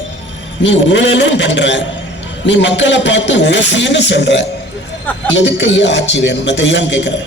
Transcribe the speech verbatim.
நீ ஊழலும் பண்ற, நீ மக்களை பார்த்து ஓசின்னு சொல்ற, எதுக்கு ஐயா ஆட்சி வேணும்? மத்த ஐயா கேட்கிறேன்.